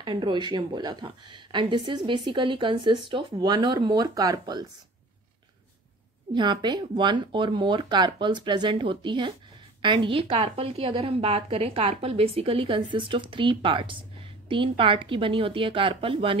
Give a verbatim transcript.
एंड्रोइशियम बोला था. And this is basically consist of one और मोर कार्पल्स. यहाँ पे वन और मोर कार्पल्स प्रेजेंट होती है. एंड ये कार्पल की अगर हम बात करें, carpel basically consist of three parts. तीन पार्ट की बनी होती है कार्पल. वन